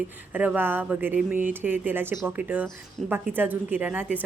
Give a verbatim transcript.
रवा वगैरे, मीठ, हे तेलाचे पॉकेट, बाकीचं अजून किराणा ते